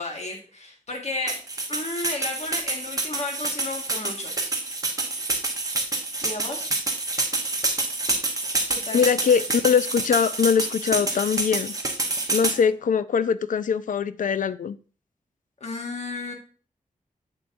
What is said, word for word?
Porque mmm, el álbum, el último álbum sí me gustó mucho. Mi amor. Mira que no lo he escuchado, no lo he escuchado tan bien. No sé cómo, ¿cuál fue tu canción favorita del álbum? Mm,